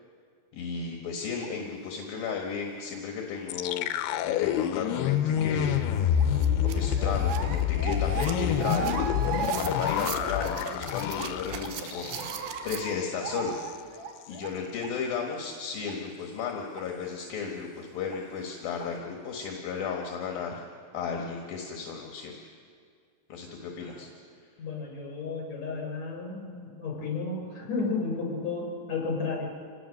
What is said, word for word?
Y pues sí, en, en grupo siempre me va bien, siempre que tengo, que tengo acá con gente que, o que estoy trabajando con gente que también quiere entrar, para varias entrar, pues cuando uno de grupo prefiere estar solo. Y yo lo entiendo, digamos, si el grupo es malo, pero hay veces que el grupo es bueno y pues la verdad el grupo siempre le vamos a ganar a alguien que esté solo, siempre. No sé, ¿tú qué opinas? Bueno, yo, yo la verdad opino un poquito al contrario.